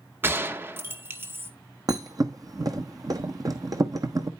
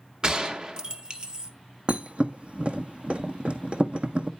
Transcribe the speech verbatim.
(no speech)